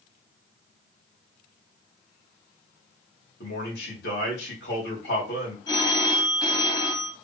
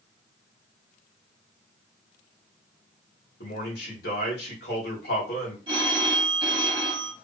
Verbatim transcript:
The morning she died, she called her papa and